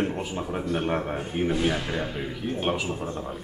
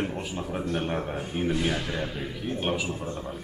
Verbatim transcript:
Όσον αφορά την Ελλάδα, είναι μια ακραία περιοχή, αλλά όσον αφορά τα Βαλκάνια.